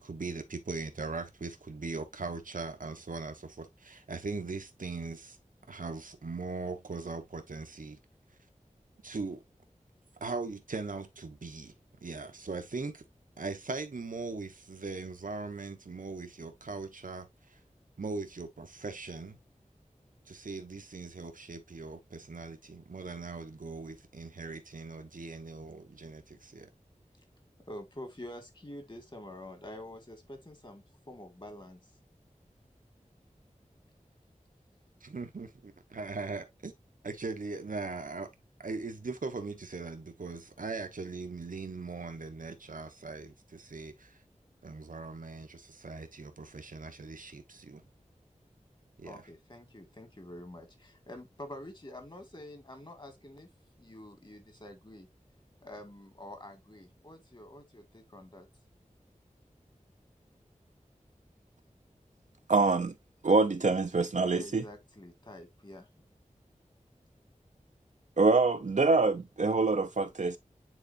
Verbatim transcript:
could be the people you interact with, could be your culture, and so on and so forth. I think these things have more causal potency to how you turn out to be. Yeah, so I think I side more with the environment, more with your culture, more with your profession, to say these things help shape your personality, more than I would go with inheriting or D N A or genetics here. Oh, Prof, you are skewed this time around. I was expecting some form of balance. uh, actually, nah, I, it's difficult for me to say that because I actually lean more on the nurture side to say environment or society or profession actually shapes you. Yeah. Okay, thank you, thank you very much. Um, Papa Richie, I'm not saying, I'm not asking if you you disagree, um, or agree. What's your what's your take on that? On what determines personality? Exactly, type, yeah. Well, there are a whole lot of factors